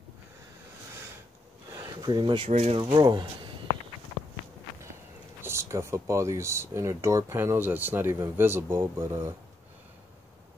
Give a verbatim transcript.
pretty much ready to roll. Scuff up all these inner door panels that's not even visible, but uh